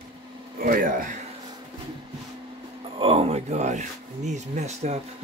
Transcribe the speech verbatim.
Oh yeah. Oh my god, my knee's messed up.